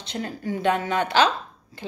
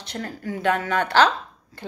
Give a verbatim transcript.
ችን እንዳናጣ